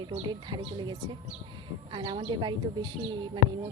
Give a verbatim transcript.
রোডের ধারে চলে গেছে। আর আমাদের বাড়ি তো বেশি মানে